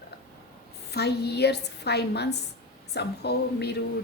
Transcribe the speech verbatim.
five years five months somehow మీరు